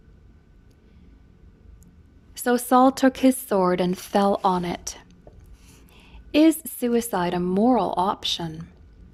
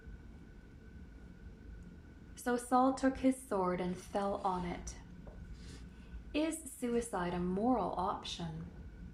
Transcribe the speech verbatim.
So Saul took his sword and fell on it. Is suicide a moral option?